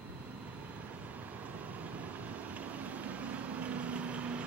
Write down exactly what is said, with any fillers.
(no speech)